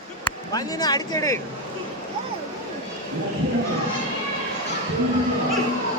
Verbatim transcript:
வந்தினா அடிச்சடு